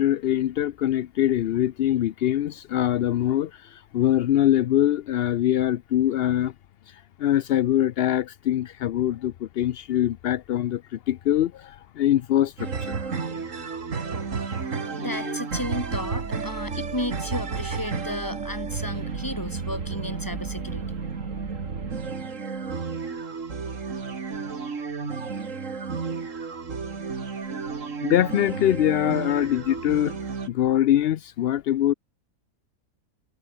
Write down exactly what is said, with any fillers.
interconnected everything becomes, uh, the more vulnerable uh, we are to uh, uh, cyber attacks. Think about the potential impact on the critical infrastructure. That's a chilling thought. Uh, it makes you appreciate the unsung heroes working in cybersecurity. Definitely, there are digital guardians. What about